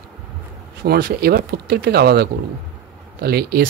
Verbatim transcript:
সমান। এবার প্রত্যেকটাকে আলাদা করব, তাহলে এস